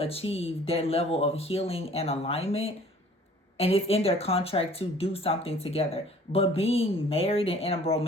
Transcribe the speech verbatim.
achieve that level of healing and alignment, and it's in their contract to do something together. But being married and in a romantic